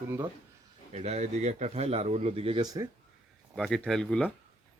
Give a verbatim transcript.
সুন্দর। এটা এদিকে একটা টাইল আর অন্যদিকে গেছে বাকি টাইলগুলা।